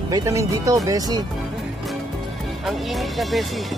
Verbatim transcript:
Vitamin D to, Bessie. Ang init na, Bessie.